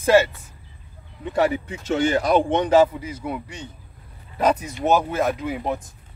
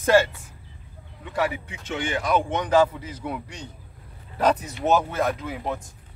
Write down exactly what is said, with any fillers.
set. Look at the picture here, how wonderful this is going to be. That is what we are doing. But